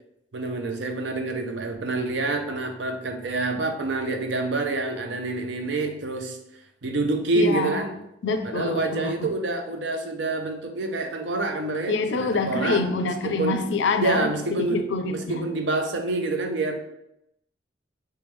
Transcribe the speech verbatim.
Bener-bener saya pernah dengar itu, Pak. Pernah lihat, pernah apa ya, apa pernah lihat di gambar yang ada nenek-nenek terus didudukin Iya, gitu kan. betul Padahal betul. wajahnya itu udah udah sudah bentuknya kayak tengkorak kan, Pak ya. Iya itu Sudah udah tengkorak kering, udah kering meskipun masih ada ya meskipun sedikit kulitnya. meskipun dibalsemi gitu kan biar